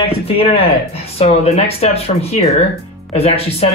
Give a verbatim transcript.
Connected to the internet. So the next steps from here is actually setting